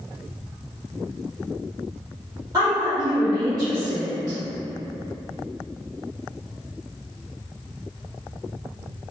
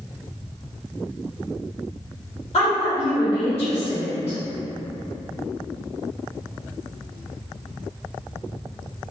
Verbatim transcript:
I thought you would be interested in it.